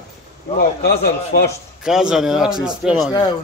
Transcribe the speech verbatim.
Imao kazan svašta. Kazan je, znači, spreman.